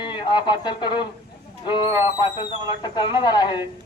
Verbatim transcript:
पाचलकडून जो पाचलचा मला वाटतं कर्णधार आहे